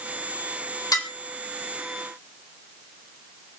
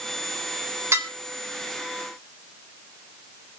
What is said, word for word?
(no speech)